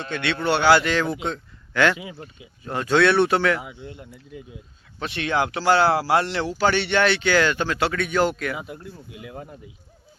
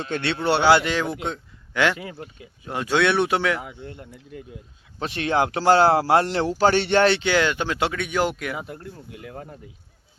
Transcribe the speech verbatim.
કે દીપડો આ છે એવું હે જોયેલું તમે? પછી આ તમારા માલને ઉપાડી જાય કે તમે તગડી જાઓ કે? તગડી મૂકી લેવા ના દઈ.